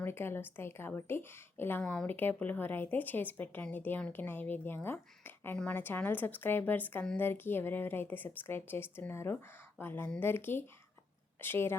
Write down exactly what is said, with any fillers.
మామిడికాయలు వస్తాయి కాబట్టి ఇలా మామిడికాయ పులిహోర అయితే చేసి పెట్టండి దేవునికి నైవేద్యంగా. అండ్ మన ఛానల్ సబ్స్క్రైబర్స్కి అందరికీ ఎవరెవరైతే సబ్స్క్రైబ్ చేస్తున్నారో వాళ్ళందరికీ శ్రీరామ్